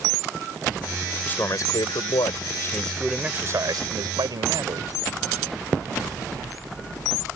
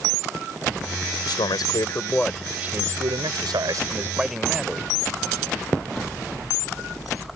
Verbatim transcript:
The storm is cleared for blood, needs food and exercise, and is biting madly.